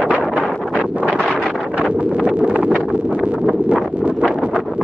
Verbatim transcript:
(no speech)